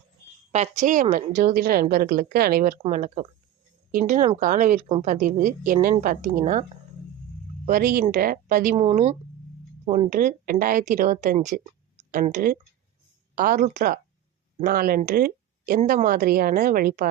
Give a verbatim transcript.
பச்சையம்மன் ஜோதிட நண்பர்களுக்கு அனைவருக்கும் வணக்கம். இன்று நாம் காணவிருக்கும் பதிவு என்னன்னு பார்த்தீங்கன்னா, வருகின்ற பதிமூணு ஒன்று ரெண்டாயிரத்தி இருபத்தஞ்சு அன்று ஆருத்ரா நாளன்று எந்த மாதிரியான வழிபாடு